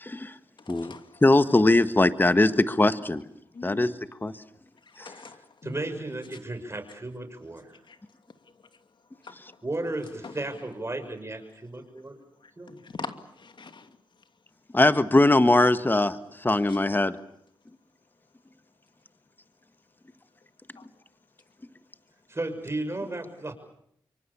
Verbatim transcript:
Who kills the leaves like that is the question. That is the question. It's amazing that you can have too much water. Water is the staff of life, and yet too much water. I have a Bruno Mars uh, song in my head. So, do you know about the